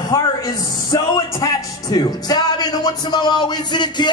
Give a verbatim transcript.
heart is so attached to.